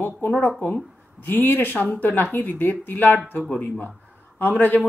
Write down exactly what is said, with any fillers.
কোনো রকম ধীর শান্ত নাহি হৃদে তিলার্ধ গরিমা। আমরা যেমন